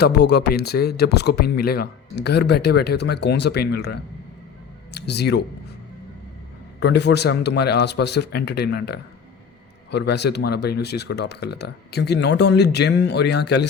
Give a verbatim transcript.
तब होगा पेन से जब उसको पेन मिलेगा। घर बैठे बैठे तुम्हें कौन सा पेन मिल रहा है? ज़ीरो। ट्वेंटी फोर सेवन तुम्हारे आसपास सिर्फ एंटरटेनमेंट है, और वैसे तुम्हारा ब्रेन उस चीज़ को अडॉप्ट कर लेता है। क्योंकि नॉट ओनली जिम और यहाँ कैलिस